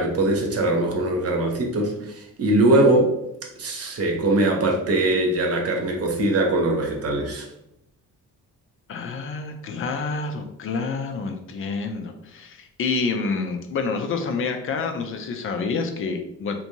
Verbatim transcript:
Podéis echar a lo mejor unos garbancitos y luego se come aparte ya la carne cocida con los vegetales. Ah, claro, claro, entiendo. Y, mm, bueno, nosotros también acá, no sé si sabías que, bueno,